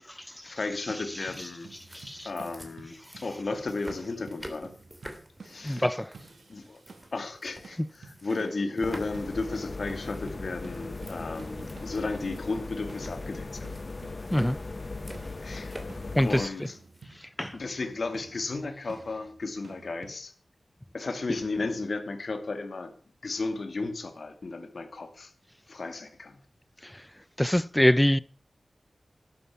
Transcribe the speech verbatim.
freigeschaltet werden. Ähm, oh, läuft da wieder was im Hintergrund gerade? Wasser. Ach, okay. Wo da die höheren Bedürfnisse freigeschaltet werden, ähm, solange die Grundbedürfnisse abgedeckt sind. Mhm. Und, Und das, deswegen glaube ich, gesunder Körper, gesunder Geist. Es hat für mich einen immensen Wert, meinen Körper immer gesund und jung zu halten, damit mein Kopf frei sein kann. Das ist die